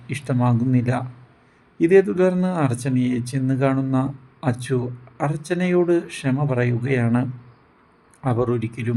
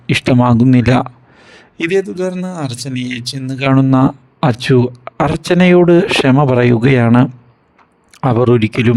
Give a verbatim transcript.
ഇഷ്ടമാകുന്നില്ല. ഇതേ തുടർന്ന് അർച്ചനയെ ചെന്ന് കാണുന്ന അച്ചു അർച്ചനയോട് ക്ഷമ പറയുകയാണ്. അവർ ഒരിക്കലും